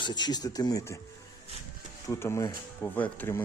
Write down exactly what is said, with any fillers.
Все чистити, мити. Тут ми по векторі ми